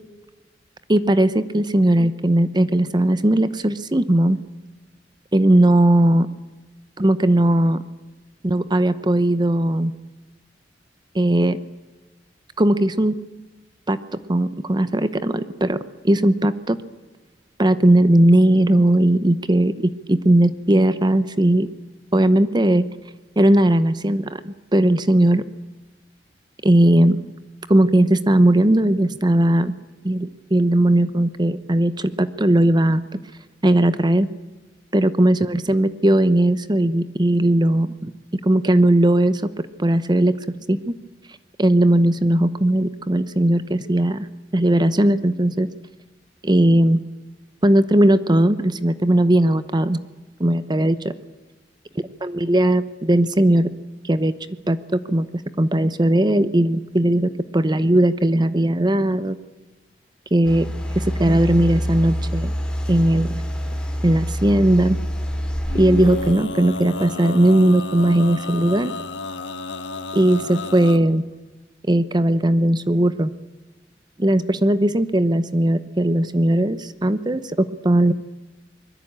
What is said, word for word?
Y parece que el señor al que, le- al que le estaban haciendo el exorcismo, él no, como que no, no había podido, eh, como que hizo un pacto con, con a saber qué demonio, pero hizo un pacto para tener dinero y, y que, y, y tener tierras y obviamente era una gran hacienda, pero el señor eh, como que ya se estaba muriendo y ya estaba, y el, y el demonio con que había hecho el pacto lo iba a llegar a traer, pero como el señor se metió en eso y, y lo, y como que anuló eso por, por hacer el exorcismo, el demonio se enojó con el, con el señor que hacía las liberaciones, entonces eh, cuando terminó todo, el señor terminó bien agotado, como ya te había dicho. Y la familia del señor que había hecho el pacto como que se compadeció de él y, y le dijo que por la ayuda que les había dado, que, que se quedara a dormir esa noche en, el, en la hacienda. Y él dijo que no, que no quería pasar ni un minuto más en ese lugar. Y se fue eh, cabalgando en su burro. Las personas dicen que, la señor, que los señores antes ocupaban